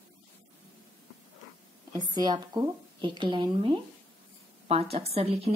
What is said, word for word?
ऐसे आपको एक लाइन में पांच अक्षर लिखने